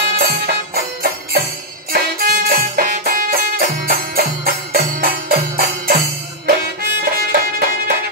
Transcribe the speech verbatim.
(no speech)